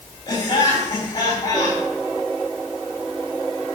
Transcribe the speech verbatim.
(no speech)